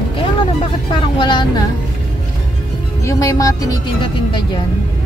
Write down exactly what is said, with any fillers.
Kaya nga na, bakit parang wala na? Yung may mga tinitinda-tinda dyan.